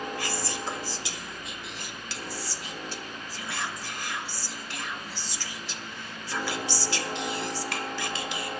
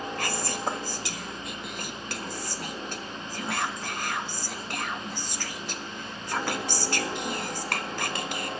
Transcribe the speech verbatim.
as secrets do, it leaked and snaked throughout the house and down the street, from lips to ears and back again.